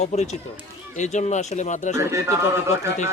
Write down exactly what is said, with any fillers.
অপরিচিত। এই জন্য আসলে মাদ্রাসার কর্তৃপক্ষের পক্ষ থেকে